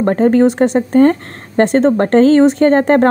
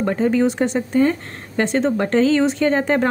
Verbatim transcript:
Butter भी use कर सकते हैं। वैसे तो बटर ही यूज़ किया जाता है